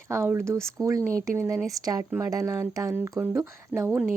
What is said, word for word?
ಅವಳದು school ನೇಟಿವಿಂದನೇ start ಮಾಡೋಣ ಅಂತ ಅಂದ್ಕೊಂಡು ನಾವು